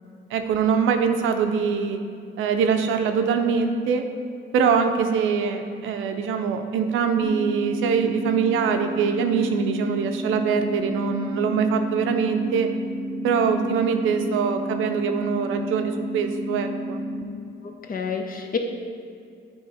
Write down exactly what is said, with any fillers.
Ecco, non ho mai pensato di ehm, di lasciarla totalmente, però anche se, ehm, diciamo entrambi, sia i i familiari che gli amici mi dicevano di lasciarla perdere, non non l'ho mai fatto veramente, però ultimamente sto capendo che avevano ragione su questo, ecco. Okay. E